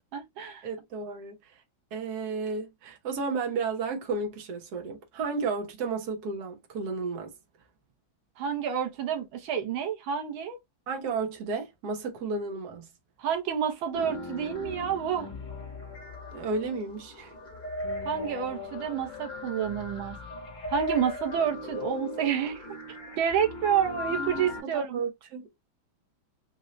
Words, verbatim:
Evet, doğru. Ee, O zaman ben biraz daha komik bir şey sorayım. Hangi örtüde masa kullan kullanılmaz? Hangi örtüde şey ne? Hangi? Hangi örtüde masa kullanılmaz? Hangi masada örtü değil mi ya bu? Öyle miymiş? Hangi örtüde masa kullanılmaz? Hangi masada örtü olması gerek gerekmiyor mu? İpucu Masada istiyorum. örtü.